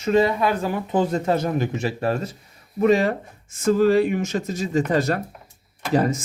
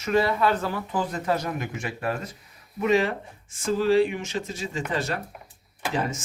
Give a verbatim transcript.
Şuraya her zaman toz deterjan dökeceklerdir. Buraya sıvı ve yumuşatıcı deterjan, yani